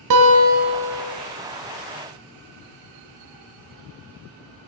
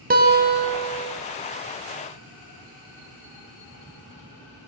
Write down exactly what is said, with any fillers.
(no speech)